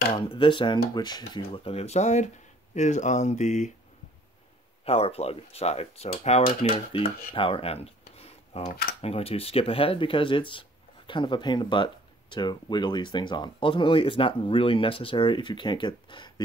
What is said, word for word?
on this end, which if you look on the other side, is on the power plug side. So power near the power end. Uh, I'm going to skip ahead because it's kind of a pain in the butt to wiggle these things on. Ultimately, it's not really necessary if you can't get the